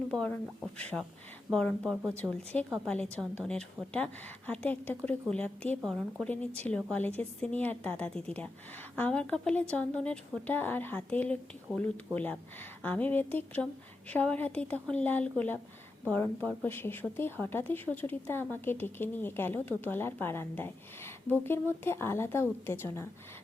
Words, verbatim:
বরণ উৎসব। বরণ পর্ব চলছে। কপালে চন্দনের ফোঁটা, হাতে একটা করে গোলাপ দিয়ে বরণ করে নিচ্ছিল কলেজের সিনিয়র দাদা দিদিরা। আমার কপালে চন্দনের ফোঁটা আর হাতে এলো একটি হলুদ গোলাপ। আমি ব্যতিক্রম, সবার হাতেই তখন লাল গোলাপ। বরণ পর্ব শেষ হতেই হঠাৎই সুচরিতা আমাকে ডেকে নিয়ে গেল দোতলার বারান্দায়। বুকের মধ্যে আলাদা উত্তেজনা।